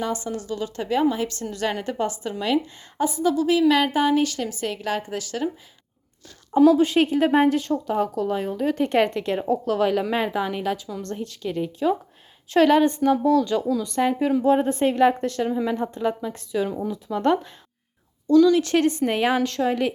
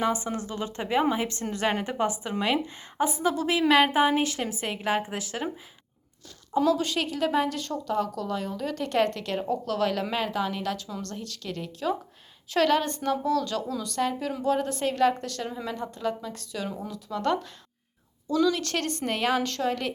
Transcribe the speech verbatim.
alsanız da olur tabii ama hepsinin üzerine de bastırmayın. Aslında bu bir merdane işlemi sevgili arkadaşlarım. Ama bu şekilde bence çok daha kolay oluyor. Teker teker oklavayla merdaneyle açmamıza hiç gerek yok. Şöyle arasına bolca unu serpiyorum. Bu arada sevgili arkadaşlarım hemen hatırlatmak istiyorum unutmadan. Unun içerisine yani şöyle